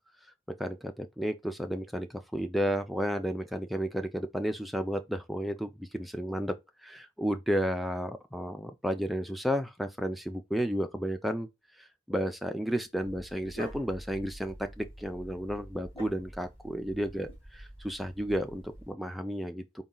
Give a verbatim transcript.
Mekanika teknik, terus ada mekanika fluida, pokoknya ada mekanika-mekanika depannya susah banget dah, pokoknya itu bikin sering mandek. Udah, eee, pelajaran yang susah, referensi bukunya juga kebanyakan bahasa Inggris dan bahasa Inggrisnya pun bahasa Inggris yang teknik, yang benar-benar baku dan kaku ya, jadi agak susah juga untuk memahaminya gitu.